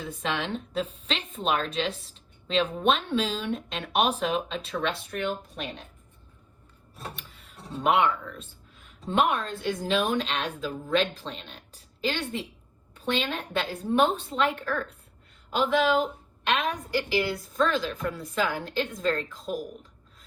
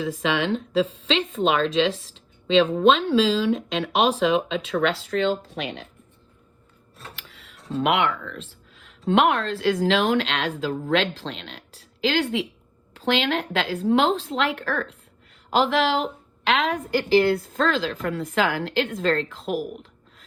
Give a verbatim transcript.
the sun, the fifth largest. We have one moon and also a terrestrial planet. Mars. Mars is known as the red planet. It is the planet that is most like Earth, although as it is further from the sun, it is very cold.